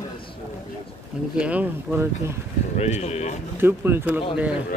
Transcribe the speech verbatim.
இங்கே போகிறதுக்கு டியூப்னு சொல்லக்கூடிய